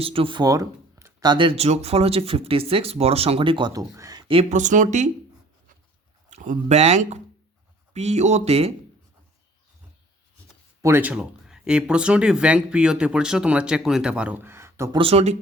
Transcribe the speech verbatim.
Is to four, তাদের যোগফল হচ্ছে ফিফটি সিক্স, বড় সংখ্যাটি কত? এই প্রশ্নটি ব্যাংক পিওতে পড়েছিল, এই প্রশ্নটি ব্যাংক পিওতে পড়েছিল, তোমরা চেক করে নিতে পারো। তো প্রশ্নটি